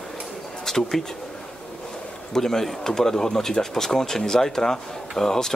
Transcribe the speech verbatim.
vstúpiť. Budeme tú poradu hodnotiť až po skončení zajtra. Hosťom